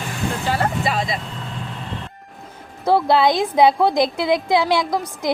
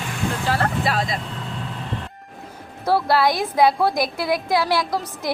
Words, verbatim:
তো চলো যাওয়া যাক। তো গাইস দেখো, দেখতে দেখতে আমি একদম